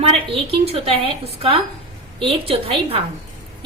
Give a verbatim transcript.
हमारा एक इंच होता है उसका एक चौथाई भाग,